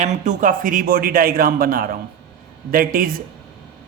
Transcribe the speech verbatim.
M to का free body diagram बना रहा हूँ, दैट इज़